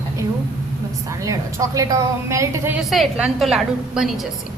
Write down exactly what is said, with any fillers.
એવું બસ આને લેડો ચોકલેટો મેલ્ટ થઈ જશે એટલે આને તો લાડુ બની જશે.